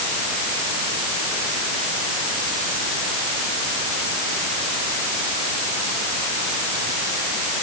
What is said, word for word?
(no speech)